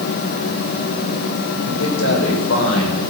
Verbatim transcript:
Get that a fine.